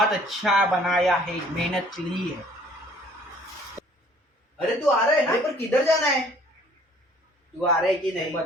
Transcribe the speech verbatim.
बहुत अच्छा बनाया है, मेहनत की है। अरे तू आ रहा है ना? पर किधर जाना है? तू आ रहा है कि नहीं?